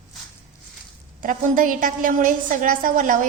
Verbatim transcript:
तर आपण दही टाकल्यामुळे सगळा असा वलावा